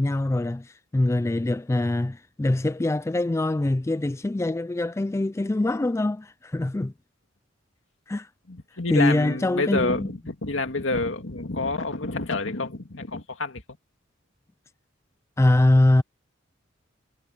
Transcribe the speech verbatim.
nhau, rồi là người này được à, được sếp giao cho cái ngôi, người kia được sếp giao cho, cho cái cái cái thứ mắt, đúng không? đi Thì à, làm trong bây cái giờ đi làm bây giờ có ông có trăn trở gì không, hay có khó khăn gì không? à,